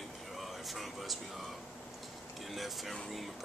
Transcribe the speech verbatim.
Uh, in front of us, we uh, get in that film room and